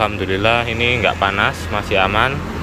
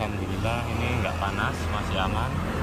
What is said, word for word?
Alhamdulillah ini nggak panas, masih aman.